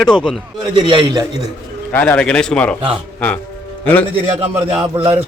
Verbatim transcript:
നോക്കുന്നു ശരിയായില്ല ഇത് ആരാ ഗണേഷ് കുമാറോ ആ നിങ്ങൾ ശരിയാക്കാൻ പറഞ്ഞ ആ പിള്ളേർ